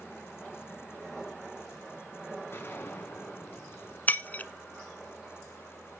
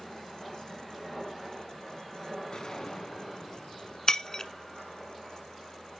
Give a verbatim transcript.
(no speech)